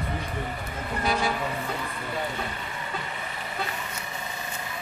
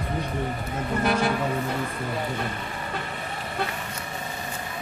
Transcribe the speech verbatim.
(no speech)